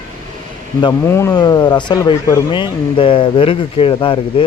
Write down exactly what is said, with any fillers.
இந்த மூணு ரசல் வைப்பருமே இந்த வெறுகு கீழே தான் இருக்குது.